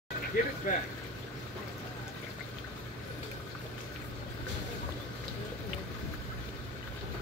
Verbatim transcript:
Give it back.